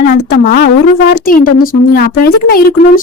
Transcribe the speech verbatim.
அர்த்தமா? ஒரு வார்த்தை என்கிட்ட வந்து சொன்னீங்க, அப்புறம் எதுக்கு நான் இருக்கணும்னு